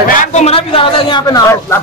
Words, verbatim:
को मना भी करा था यहाँ पे ना